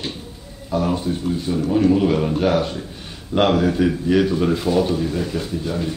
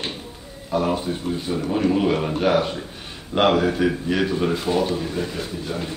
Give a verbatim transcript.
alla nostra disposizione, ma ognuno deve arrangiarsi. Là vedete dietro delle foto di vecchi artigiani